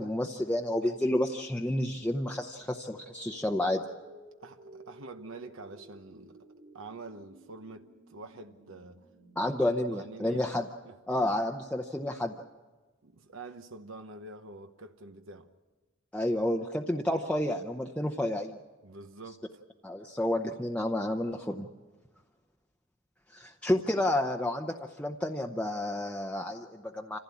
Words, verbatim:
ممثل يعني هو بينزل له بس شهرين الجيم، خس خس ما خسش يلا عادي. أح- احمد مالك علشان عمل فورمة واحد آه، عنده عنده انيميا انيميا انيميا. حادة. اه عنده ثلاسيميا حادة. قاعد يصدعنا بيها هو الكابتن بتاعه. ايوه هو الكابتن بتاعه رفيع، يعني هما الاثنين رفيعين. بس بالظبط. بس هو الاثنين عمل عملنا فورمه. شوف كده لو عندك افلام تانية بقى عايز بجمع